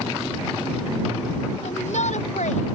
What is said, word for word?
I'm not afraid.